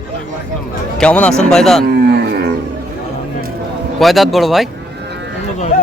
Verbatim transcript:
কেমন আছেন ভাইজান? কয় দাঁত বড় ভাই?